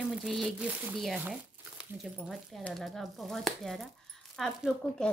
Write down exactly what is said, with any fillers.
मुझे ये गिफ्ट दिया है, मुझे बहुत प्यारा लगा, बहुत प्यारा। आप लोग को कैसा